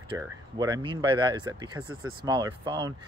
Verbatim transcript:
What I mean by that is that because it's a smaller phone,